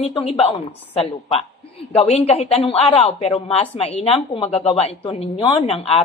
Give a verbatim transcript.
Nitong ibaon sa lupa. Gawin kahit anong araw, pero mas mainam kung magagawa ito ninyo ng araw.